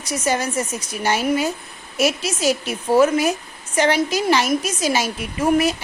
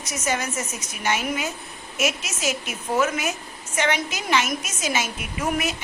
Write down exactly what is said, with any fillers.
सड़सठ से उनहत्तर में, अस्सी से चौरासी में, सत्रह सौ नब्बे से बानवे में,